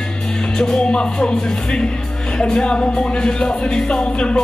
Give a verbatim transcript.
to all my frozen feet. And now I'm mourning the loss of these songs and